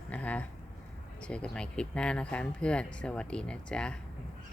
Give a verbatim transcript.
นะคะเจอกันใหม่คลิปหน้านะคะเพื่อนสวัสดีนะจ๊ะ